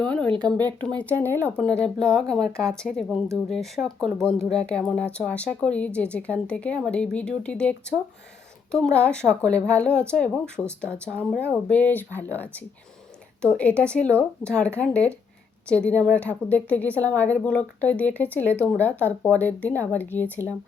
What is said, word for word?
Welcome back to my channel অপর্ণার blog. আমার কাছের এবং দূরের সকল বন্ধুরা কেমন আছো? আশা করি যে যেখান থেকে আমার এই ভিডিওটি দেখছো তোমরা সকলে ভালো আছো এবং সুস্থ আছো। আমরাও বেশ ভালো আছি। তো এটা ছিল ঝাড়খণ্ডের যেদিন আমরা ঠাকুর দেখতে গিয়েছিলাম, আগের ব্লগটাই দেখেছিলে তোমরা, তার পরের দিন আবার গিয়েছিলাম।